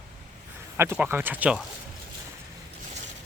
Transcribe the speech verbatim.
알도 꽉꽉 찼죠.